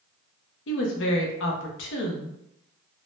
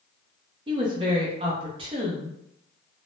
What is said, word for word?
He was very opportune.